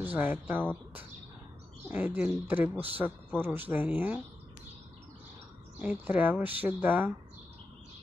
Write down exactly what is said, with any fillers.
За это от един дрибосък по рождение и трябваше да